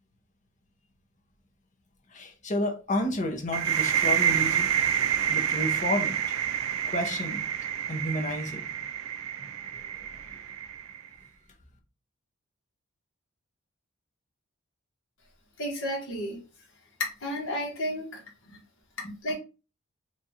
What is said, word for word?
So the answer is not to destroy religion, but to reform it, question it, and humanize it. Exactly. And I think, like,